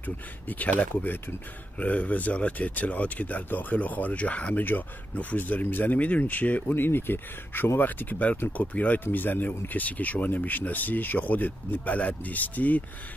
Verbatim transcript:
این کلک رو بهتون وزارت اطلاعات که در داخل و خارج و همه جا نفوذ داره میزنه میدونین چیه؟ اون اینه که شما وقتی که براتون کپی رایت میزنه اون کسی که شما نمیشناسی یا خودت بلد نیستی،